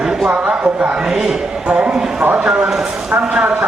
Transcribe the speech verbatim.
วาระโอกาสนี้ผมขอเชิญท่านชาติ